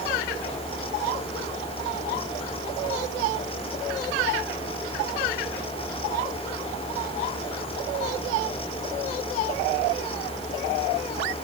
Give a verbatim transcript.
(no speech)